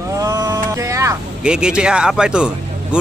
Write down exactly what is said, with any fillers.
G G C A apa itu?